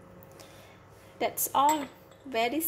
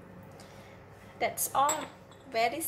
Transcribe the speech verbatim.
That's all. Very